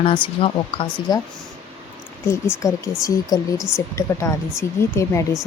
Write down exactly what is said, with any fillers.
ਜਾਣਾ ਸੀਗਾ, ਔਖਾ ਸੀਗਾ, ਅਤੇ ਇਸ ਕਰਕੇ ਅਸੀਂ ਇਕੱਲੀ ਰਿਸਿਪਟ ਕਟਾ ਲਈ ਸੀਗੀ ਅਤੇ ਮੈਡੀਸਨ